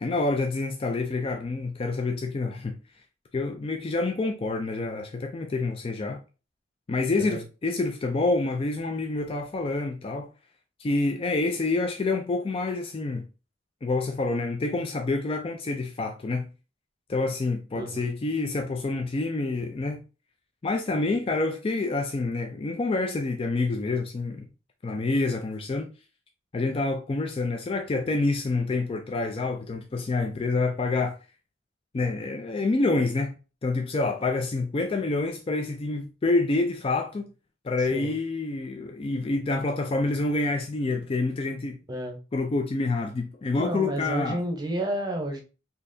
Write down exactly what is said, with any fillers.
Aí na hora já desinstalei e falei, cara, não quero saber disso aqui não. Porque eu meio que já não concordo, né? Já, acho que até comentei com você já. Mas Aham. esse, esse do futebol, uma vez um amigo meu tava falando e tal, que é esse aí, eu acho que ele é um pouco mais assim, igual você falou, né? Não tem como saber o que vai acontecer de fato, né? Então, assim, pode ser Uhum. que você apostou num time, né? Mas também, cara, eu fiquei, assim, né, em conversa de, de amigos mesmo, assim, na mesa, conversando. A gente tava conversando, né? Será que até nisso não tem por trás algo? Então, tipo assim, a empresa vai pagar, né? É, é milhões, né? Então, tipo, sei lá, paga cinquenta milhões para esse time perder de fato, para Sim. ir e, e na plataforma eles vão ganhar esse dinheiro, porque aí muita gente É. colocou o time errado. Tipo, é igual Não, mas hoje colocar. em dia, hoje